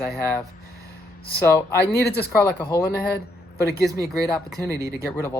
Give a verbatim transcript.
I have. So I needed this car like a hole in the head, but it gives me a great opportunity to get rid of all